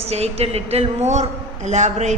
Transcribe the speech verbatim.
state a little more, elaborate